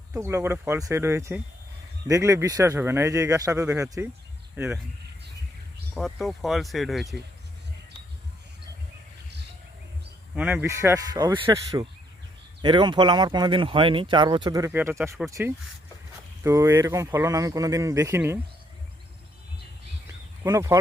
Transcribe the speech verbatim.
কতগুলো করে ফল সেট হয়েছে, দেখলে বিশ্বাস হবে না। এই যে এই গাছটাতেও দেখাচ্ছি, এই যে দেখেন কত ফল সেট হয়েছে, মানে বিশ্বাস অবিশ্বাস্য। এরকম ফল আমার কোনো দিন হয়নি, চার বছর ধরে পেয়ারা চাষ করছি, তো এরকম ফলন আমি কোনো দিন দেখিনি। কোনো ফল